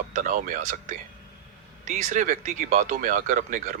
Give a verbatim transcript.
आप तनाव में आ सकते हैं। तीसरे व्यक्ति की बातों में आकर अपने घर